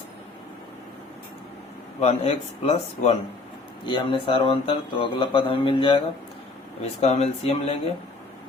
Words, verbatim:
One x plus one, ये हमने सार्वंतर, तो अगला पद हमें मिल जाएगा। अब इसका हम एलसीएम लेंगे,